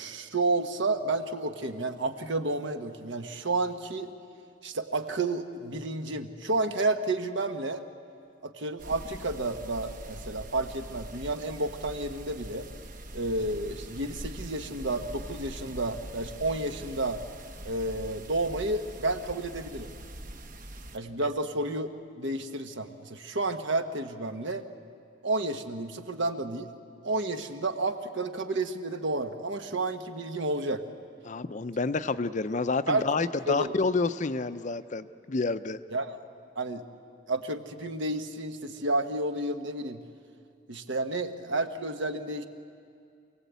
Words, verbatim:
şu olsa ben çok okeyim. Yani Afrika'da doğmaya da okeyim. Yani şu anki işte akıl, bilincim, şu anki hayat tecrübemle atıyorum Afrika'da da mesela fark etmez. Dünyanın en boktan yerinde bile e, işte yedi sekiz yaşında, dokuz yaşında, on yaşında e, doğmayı ben kabul edebilirim. Yani şimdi biraz da soruyu değiştirirsem. Mesela şu anki hayat tecrübemle on yaşında diyeyim, sıfırdan da değil. on yaşında Afrika'nın kabilesinde de doğarım. Ama şu anki bilgim olacak. Abi onu ben de kabul ederim. Ya zaten ben, daha iyi, daha iyi oluyorsun yani zaten bir yerde. Yani hani atıyorum tipim değişsin, işte siyahi olayım, ne bileyim. İşte yani ne, her türlü özelliğin değişti.